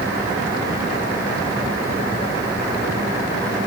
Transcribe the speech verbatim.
(no speech)